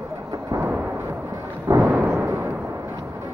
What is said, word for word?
(no speech)